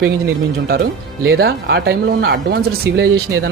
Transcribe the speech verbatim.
ఉపయోగించి నిర్మించుంటారు, లేదా ఆ టైంలో ఉన్న అడ్వాన్స్డ్ సివిలైజేషన్ ఏదైనా